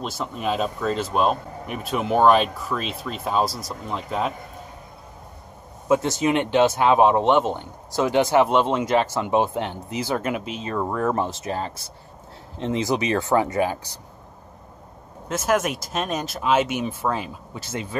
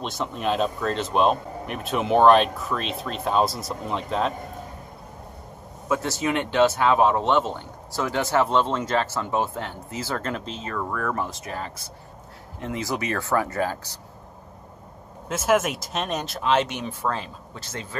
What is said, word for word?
Something I'd upgrade as well, maybe to a Moride Cree three thousand, something like that. But this unit does have auto leveling, so it does have leveling jacks on both ends. These are going to be your rearmost jacks, and these will be your front jacks. This has a ten inch I-beam frame, which is a very